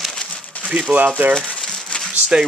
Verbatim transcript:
people out there, stay